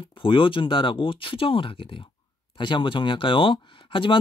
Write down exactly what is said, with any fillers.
보여준다라고 추정을 하게 돼요. 다시 한번 정리할까요? 하지만